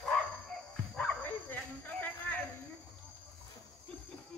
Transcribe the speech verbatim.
Ui, dẹn cho tay lại.